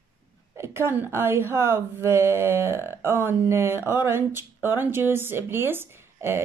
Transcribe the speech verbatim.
Can I have uh, on uh, orange orange juice, please? Uh,